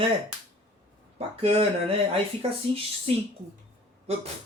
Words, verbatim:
É, bacana, né? Aí fica assim, cinco.